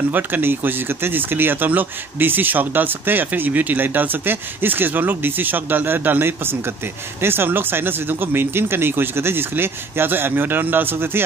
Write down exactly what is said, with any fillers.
Convert करने की कोशिश करते हैं, जिसके लिए या तो हम लोग डीसी शॉक डाल सकते हैं या फिर ईबीटी लाइट डाल सकते हैं। इस केस में हम लोग डीसी शॉक डाल डालना ही पसंद करते हैं। नेक्स्ट हम लोग साइनस रिदम को मेंटेन करने की कोशिश करते हैं, जिसके लिए या तो एम्योडारोन डाल सकते थे